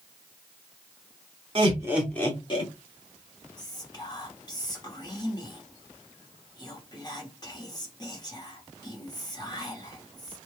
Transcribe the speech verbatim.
Stop screaming. Your blood tastes better in silence.